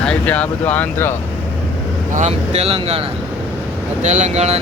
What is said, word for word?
આ છે આ બધું આંધ્ર, આમ તેલંગાણા. તેલંગાણા